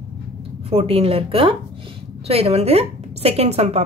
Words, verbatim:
fourteen ல இருக்கு. So இது வந்து செகண்ட் சம் பார்ப்போம்.